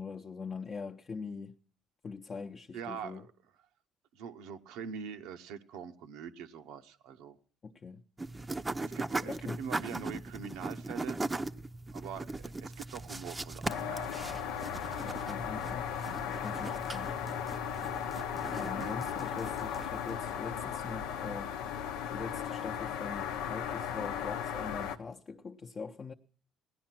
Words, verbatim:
oder so, sondern eher Krimi, Polizeigeschichte. Ja, so, so, so Krimi, äh, Sitcom, Komödie, sowas. Also. Okay. Es gibt immer wieder neue Kriminalfälle, aber es gibt auch humorvolle. Ich habe jetzt letztens noch äh, die letzte Staffel von How to Sell Drugs Online Fast geguckt, das ist ja auch von Netflix.